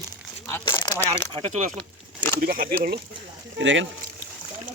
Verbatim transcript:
ভাই আর হাঁটা চলে আসলো, এই ছুরি হাত দিয়ে ধরলো, দেখেন